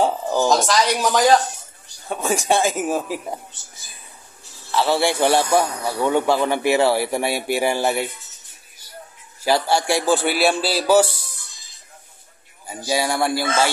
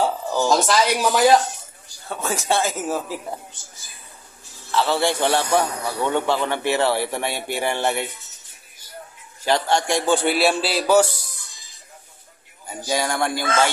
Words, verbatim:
Oh. Magsaing mamaya. Magsaing mamaya. Ako guys, wala pa. Maghulog pa ako ng pira. Ito na yung pira nila guys. Shout out kay Boss William D. Boss. Nandiyan na naman yung bayan.